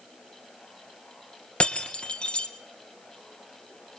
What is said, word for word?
(no speech)